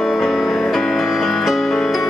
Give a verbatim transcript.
(no speech)